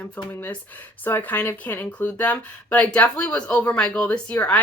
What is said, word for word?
I'm filming this, so I kind of can't include them, but I definitely was over my goal this year. I